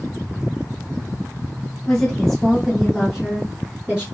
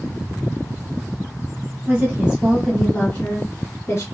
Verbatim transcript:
Was it his fault that he loved her? That she